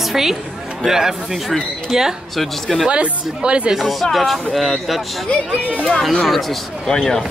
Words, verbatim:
It's free? Yeah, everything's free. Yeah? So just gonna... What is, what is it? This is Dutch, uh, Dutch... I don't know, it's just... Ganja.